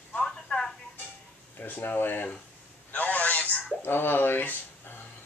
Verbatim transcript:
There's no in. No worries. No worries.